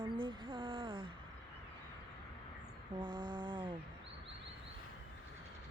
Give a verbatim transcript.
นี่ค่ะว้าว